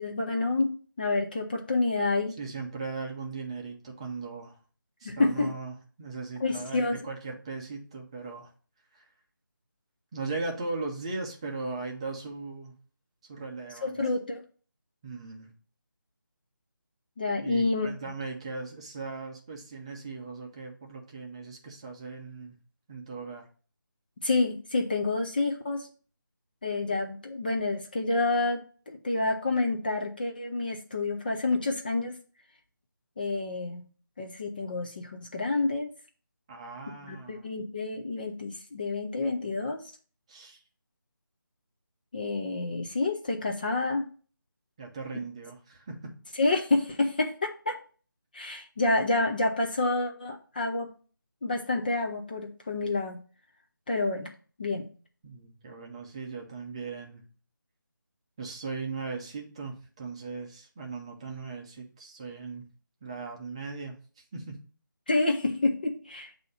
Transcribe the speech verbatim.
Es bueno, a ver qué oportunidad hay. Sí, siempre hay algún dinerito cuando está uno necesita de, de Juicioso. cualquier pesito, pero no llega todos los días, pero ahí da su, su Su relevancia. fruto. Mm. Ya, Y y cuéntame que has- estás, pues tienes hijos o qué, por lo que me dices que estás en, en tu hogar. sí, sí, tengo dos hijos. Eh, ya, bueno, es que yo te te iba a comentar que mi estudio fue hace muchos años. Eh, pues sí, tengo dos hijos grandes, de Ah, veinte y veinte, de veinte y veintidós. Eh, sí, estoy casada. ya te rindió. Sí, ya, ya, ya pasó agua, bastante agua por, por mi lado. Pero bueno, bien. Mm, Qué bueno, sí, yo también. Yo estoy nuevecito, entonces, bueno, no tan nuevecito, estoy en la edad media. Sí.